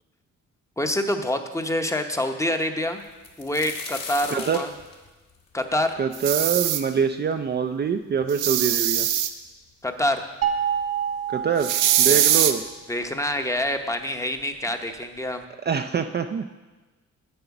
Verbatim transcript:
वैसे तो बहुत कुछ है, शायद सऊदी अरेबिया, कुवैत, कतार, कतर। ओमान। कतार। कतर, मलेशिया, मालदीव या फिर सऊदी अरेबिया। कतार। कतर। देख लो। देखना क्या है, पानी है ही नहीं, क्या देखेंगे हम।